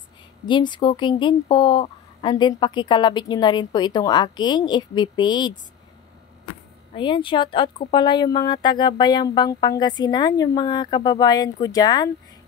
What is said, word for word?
Jim's Cooking din po. And then, pakikalabit nyo na rin po itong aking F B page. Ayan, shout out ko pala yung mga taga Bayambang Pangasinan, yung mga kababayan ko dyan.